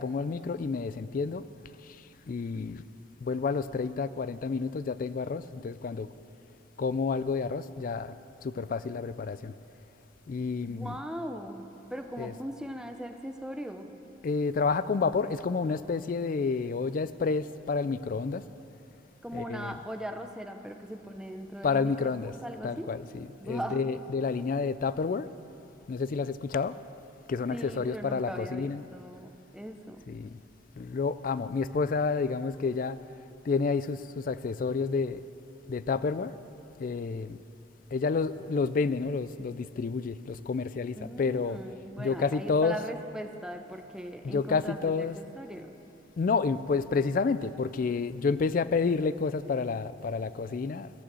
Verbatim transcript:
Pongo el micro y me desentiendo y vuelvo a los treinta, cuarenta minutos, ya tengo arroz. Entonces cuando como algo de arroz, ya súper fácil la preparación. Y ¡wow! ¿Pero cómo es, funciona ese accesorio? Eh, trabaja con vapor, es como una especie de olla express para el microondas. Como eh, una olla arrocera, pero que se pone dentro de... Para el microondas, ¿algo tal así? Cual, sí. Wow. Es de, de la línea de Tupperware, no sé si las has escuchado, que son sí, accesorios para la cocina. Eso. Sí, lo amo. Mi esposa, digamos que ella tiene ahí sus, sus accesorios de, de Tupperware. Eh, ella los, los vende, ¿no? los, los distribuye, los comercializa, pero bueno, yo casi ahí todos... Está la respuesta de por qué yo casi todos... No, pues precisamente, porque yo empecé a pedirle cosas para la, para la cocina